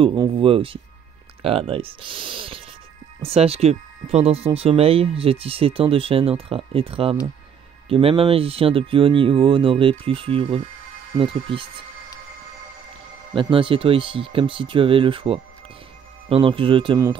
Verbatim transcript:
On vous voit aussi. Ah, nice. Sache que pendant ton sommeil, j'ai tissé tant de chaînes et trames que même un magicien de plus haut niveau n'aurait pu suivre notre piste. Maintenant, assieds-toi ici, comme si tu avais le choix, pendant que je te montre